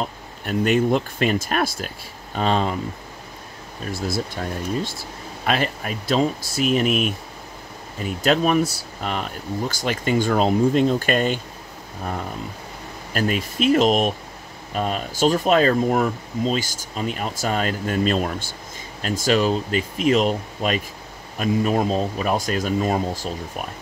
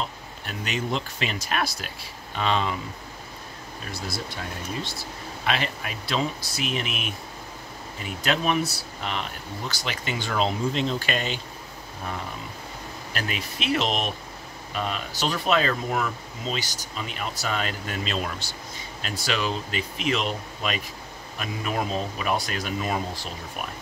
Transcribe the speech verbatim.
and they look fantastic. Um, there's the zip tie I used. I I don't see any any dead ones. Uh, it looks like things are all moving okay, um, and they feel. Uh, Soldierfly are more moist on the outside than mealworms, and so they feel like a normal, what I'll say is a normal Soldierfly.